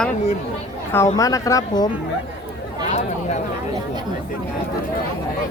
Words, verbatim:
เข้ามานะครับผม